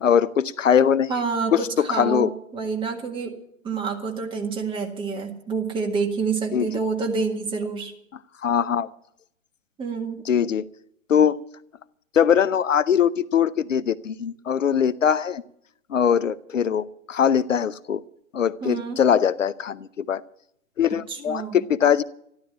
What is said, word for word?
और कुछ खाए हो नहीं, हाँ कुछ कुछ तो खा लो। खाओ। वही ना, क्योंकि माँ को तो टेंशन रहती है, भूखे देख ही नहीं जी सकती, जी। तो वो तो देंगी जरूर। हाँ हाँ। हम्म। जी जी। तो जबरन वो आधी रोटी तोड़ के दे देती हैं और वो लेता है और फिर वो खा लेता है उसको और फिर हम्म। चला जाता है खाने के बाद। फिर अच्छा। मोहन के पिताजी